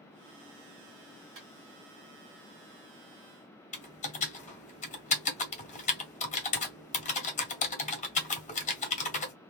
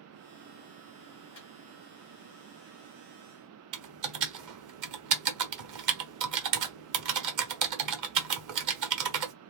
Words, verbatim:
(no speech)